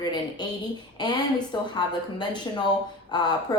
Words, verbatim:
eighty, and we still have the conventional uh, Pro